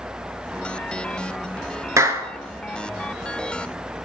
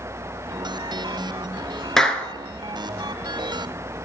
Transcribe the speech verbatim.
(no speech)